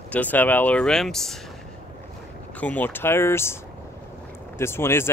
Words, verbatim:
It does have alloy rims, Kumho tires. This one is